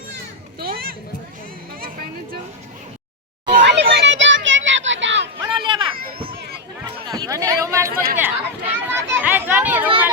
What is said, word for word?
તો પાપા પાઈને જાઓ ઓલી મને જો કેટલા બધા મને લેવા અને રૂમાલ મૂક દે આ ધ્વની રૂમાલ